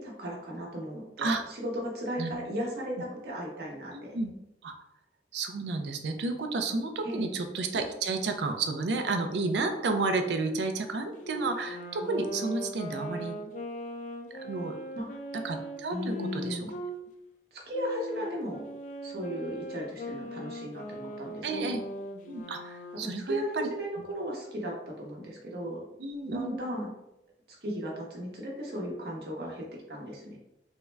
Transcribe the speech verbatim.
たからかなとも思って、あ、仕事が辛いなるから癒されたくて会いたいなって。うんうん。あ、そうなんですね。ということはその時にええ。ちょっとしたイチャイチャ感、そのね、あの、いいなって思われてるイチャイチャ感っていうのは、特にその時点ではあまり、あの、ま、なかっうーたということでしょうかん、ね？付き合い始めはでも、そういうイチャイチャしてるの楽しいなって思ったんですええええ。けど、うん、あ、それなんか付き合いはやっぱり始めの頃は好きだったと思うんですけど、うんうだんん。だん月日が経つにつれてそういう感情が減ってきたんですね。